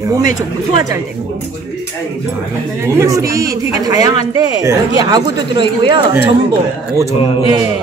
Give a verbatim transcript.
몸에 좋고 소화 잘 되고. 해물이 되게 다양한데 네. 여기 아구도 들어있고요. 네. 전복. 오, 전복. 네.